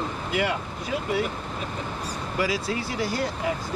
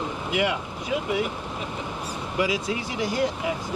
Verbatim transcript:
Yeah, should be. But it's easy to hit, actually.